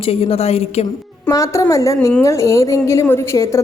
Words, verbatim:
ചെയ്യുന്നതായിരിക്കും. മാത്രമല്ല, നിങ്ങൾ ഏതെങ്കിലും ഒരു ക്ഷേത്ര